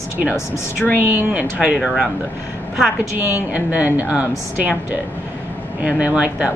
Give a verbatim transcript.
you know, some string and tied it around the packaging and then um, stamped it. And they like that